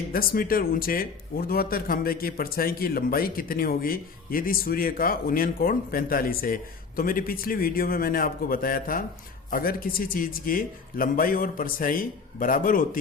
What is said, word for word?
दस मीटर ऊंचे ऊर्ध्वाधर खंभे की परछाई की लंबाई कितनी होगी यदि सूर्य का उन्नयन कोण पैंतालीस है। तो मेरी पिछली वीडियो में मैंने आपको बताया था, अगर किसी चीज की लंबाई और परछाई बराबर होती